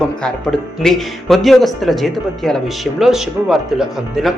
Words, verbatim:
ఏర్పడుతుంది. ఉద్యోగస్తుల జీతభత్యాల విషయంలో శుభవార్తల అందిన